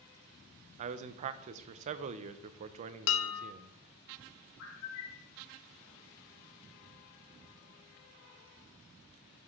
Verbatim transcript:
I was in practice for several years before joining the museum.